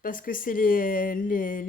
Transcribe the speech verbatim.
parce que c'est les, les,